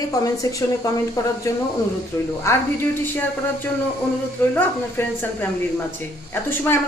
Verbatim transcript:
Comment সেকশনে comment করার জন্য অনুরোধ রইল, আর ভিডিওটি শেয়ার করার জন্য অনুরোধ রইল আপনার ফ্রেন্ডস অ্যান্ড ফ্যামিলির মাঝে। এত সময়